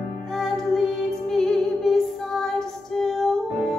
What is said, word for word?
and leads me beside still